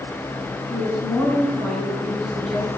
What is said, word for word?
This morning's point is just